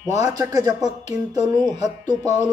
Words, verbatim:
ವಾಚಕ ಜಪಕ್ಕಿಂತಲೂ ಹತ್ತು ಪಾಲು